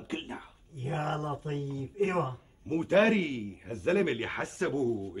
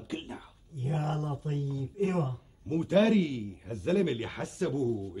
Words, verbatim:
كلنا. يا لطيف. ايوه مو تاري هالزلمه اللي حسبه